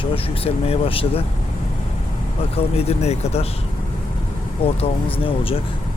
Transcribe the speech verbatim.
Yavaş yükselmeye başladı. Bakalım Edirne'ye kadar ortalamamız ne olacak?